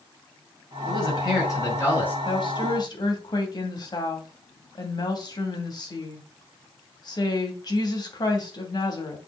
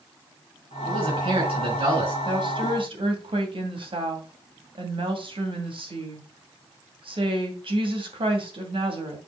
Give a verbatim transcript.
It was apparent to the dullest. Thou stirrest earthquake in the south, and maelstrom in the sea. Say, Jesus Christ of Nazareth.